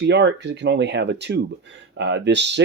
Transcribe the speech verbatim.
B R because it can only have a tube. Uh, this